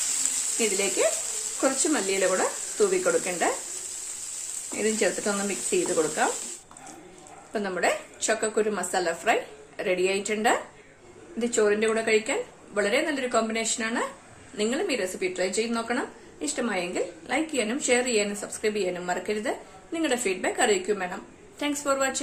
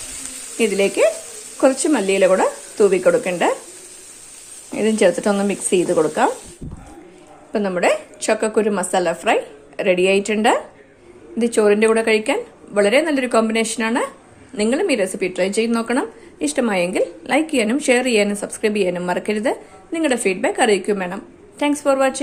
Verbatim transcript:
ഇതിലേക്ക് കുറച്ച് മല്ലിയില കൂടെ തൂവി കൊടുക്കണ്ടേ. ഇതും ചേർത്തിട്ടൊന്ന് മിക്സ് ചെയ്ത് കൊടുക്കാം. ഇപ്പം നമ്മുടെ ചക്കക്കുരു മസാല ഫ്രൈ റെഡി ആയിട്ടുണ്ട്. ഇത് ചോറിന്റെ കൂടെ കഴിക്കാൻ വളരെ നല്ലൊരു കോമ്പിനേഷനാണ്. നിങ്ങളും ഈ റെസിപ്പി ട്രൈ ചെയ്ത് നോക്കണം. ഇഷ്ടമായെങ്കിൽ ലൈക്ക് ചെയ്യാനും ഷെയർ ചെയ്യാനും സബ്സ്ക്രൈബ് ചെയ്യാനും മറക്കരുത്. നിങ്ങളുടെ ഫീഡ്ബാക്ക് അറിയിക്കും വേണം. Thanks for watching.